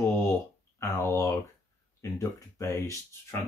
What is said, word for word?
pure analog inductive based transistor